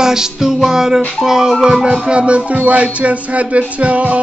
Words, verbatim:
Watch the waterfall when I'm coming through. I just had to tell